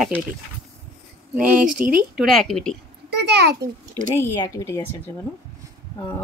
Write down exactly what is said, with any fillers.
Activity. Next ఇది today activity. Today activity today ఈ activity చేస్తాడు చూడను.